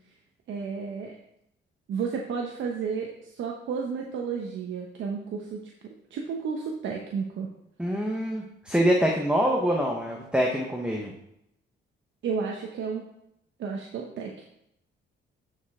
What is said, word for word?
É, você pode fazer só cosmetologia, que é um curso tipo, tipo um curso técnico. Hum, seria tecnólogo ou não? É técnico mesmo? Eu acho que é o, eu acho que é o técnico.